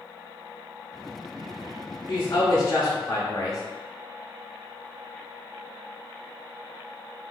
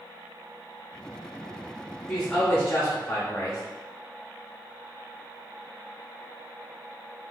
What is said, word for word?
Please always justify price.